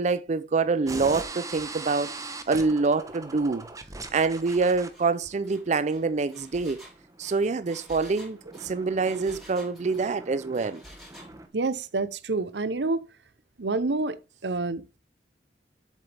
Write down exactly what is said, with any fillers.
like we've got a lot to think about, a lot to do, and we are constantly planning the next day. So, yeah, this falling symbolizes probably that as well. Yes, that's true. And you know, one more uh,